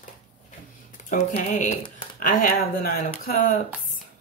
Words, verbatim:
Okay, I have the Nine of Cups,